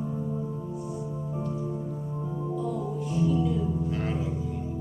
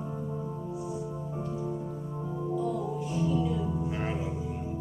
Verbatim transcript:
(no speech)